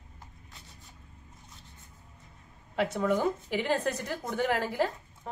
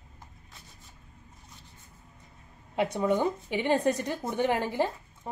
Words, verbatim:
പച്ചമുളകും എരിവിനനുസരിച്ചിട്ട് കൂടുതൽ വേണമെങ്കിൽ